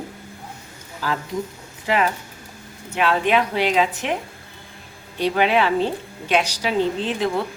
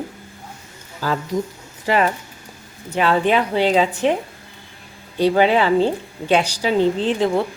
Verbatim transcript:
আর দুধটা জাল দেওয়া হয়ে গেছে। এবারে আমি গ্যাসটা নিভিয়ে দেব